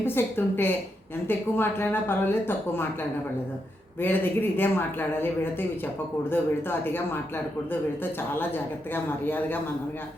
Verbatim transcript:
శక్తి ఉంటే ఎంత ఎక్కువ మాట్లాడినా పర్వాలేదు, తక్కువ మాట్లాడినా పర్లేదు. వీళ్ళ దగ్గర ఇదే మాట్లాడాలి, వీళ్ళతో ఇవి చెప్పకూడదు, వీళ్ళతో అతిగా మాట్లాడకూడదు, వీళ్ళతో చాలా జాగ్రత్తగా మర్యాదగా మనగా